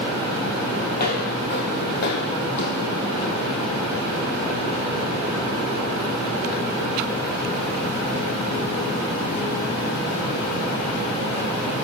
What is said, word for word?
(no speech)